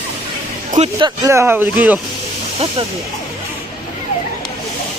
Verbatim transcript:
खुद तत ले हा देखियो तत तत